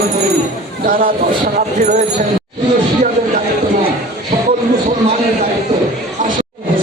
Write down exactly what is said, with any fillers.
যারা দর্শনার্থী রয়েছেন দায়িত্ব না, সকল মুসলমানের দায়িত্ব।